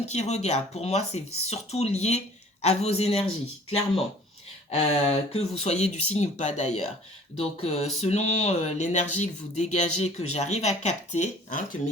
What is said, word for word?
qui regarde, pour moi, c'est surtout lié à vos énergies, clairement. Euh, que vous soyez du signe ou pas d'ailleurs. Donc, euh, selon euh, l'énergie que vous dégagez, que j'arrive à capter, hein, que mes